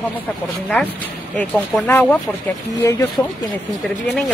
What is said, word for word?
Vamos a coordinar eh, con Conagua porque aquí ellos son quienes intervienen.